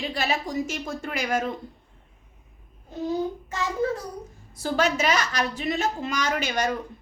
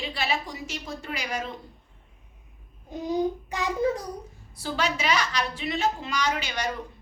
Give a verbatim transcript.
గల కుంతి పుత్రుడెవరు? కర్ణుడు. సుభద్ర అర్జునుల కుమారుడెవరు?